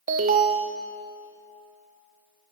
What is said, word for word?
(no speech)